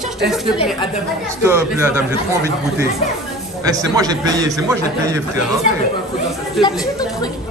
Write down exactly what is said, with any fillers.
S'il te plaît, Adam. Stop, là, Adam, j'ai trop envie de goûter. Eh, c'est moi, j'ai payé, c'est moi, j'ai payé, frère. Là, tu mets ton truc.